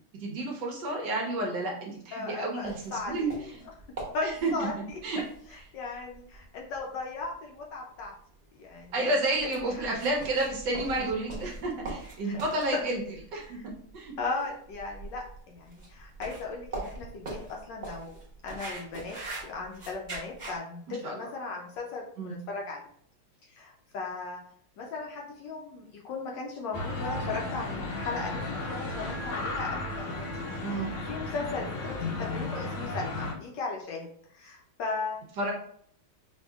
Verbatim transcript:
بتدّي له فرصة يعني والّا لأ، أنتِ بتحبي آآ أوي باقِص التصوير؟ عليه، باقِص عليه يعني أنت ضيّعت المتعة بتاعتي، أيوه يعني زي اللي بيبقوا في الأفلام كده في السينما يقولوا لِك البطل هيتقتل. آه، يعني لأ، يعني عايزة أقول لِك إن إحنا في البيت أصلًا لو أنا والبنات عندي تلات بنات، ما فبنتفق شاء الله. مثلًا على مسلسل إمم. بنتفرّج عليه، فمثلًا حد فيهم يكون ما كانش موجود وأنا اتفرّجت على الحلقة اللي فاتت وأنا اتفرّجت عليها قبل ما ينام، إمم. في مسلسل أنتِ بتتابعيه اسمه سلمى، بييجي على شاهد، ف اتفرج